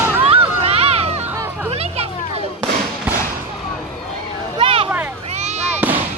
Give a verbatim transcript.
Oh, red! You want to guess the colour? Red! Red!